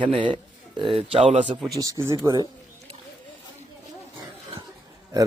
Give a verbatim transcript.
এখানে চাউল আছে পঁচিশ কেজি করে।